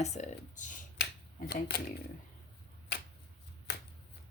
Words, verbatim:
message. And thank you.